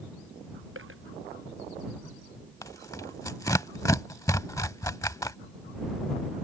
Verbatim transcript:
(no speech)